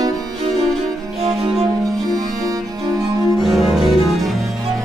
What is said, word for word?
(no speech)